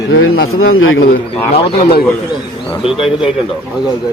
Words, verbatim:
നഷ്ടം ചോദിക്കുന്നത് ലാഭത്തിനെന്താ